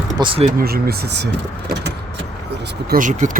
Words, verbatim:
Последні вже місяці. Зараз покажу підкат.